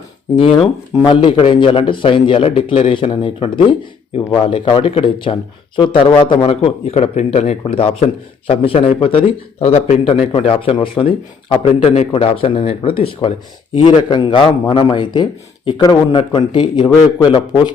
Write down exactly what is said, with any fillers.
నేను మళ్ళీ ఇక్కడ ఏం చేయాలంటే సైన్ చేయాలి, డిక్లరేషన్ అనేటువంటిది ఇవ్వాలి. కాబట్టి ఇక్కడ ఇచ్చాను. సో తర్వాత మనకు ఇక్కడ ప్రింట్ అనేటువంటిది ఆప్షన్ సబ్మిషన్ అయిపోతుంది. తర్వాత ప్రింట్ అనేటువంటి ఆప్షన్ వస్తుంది. ఆ ప్రింట్ అనేటువంటి ఆప్షన్ అనేటువంటిది తీసుకోవాలి. ఈ రకంగా మనమైతే ఇక్కడ ఉన్నటువంటి ఇరవై ఒక్క వేల పోస్ట్